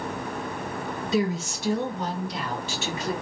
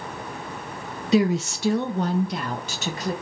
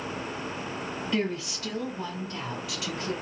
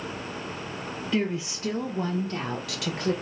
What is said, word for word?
There is still one doubt to clear.